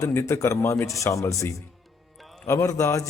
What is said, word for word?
ਨਿਤ ਕਰਮਾਂ ਵਿੱਚ ਸ਼ਾਮਲ ਸੀ। ਅਮਰਦਾਸ